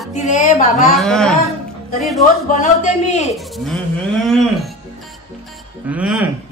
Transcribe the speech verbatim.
रे बाबा तरी रोज बनवते मी.